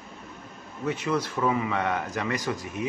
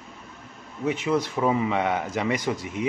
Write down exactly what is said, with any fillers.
which was from uh, the method here.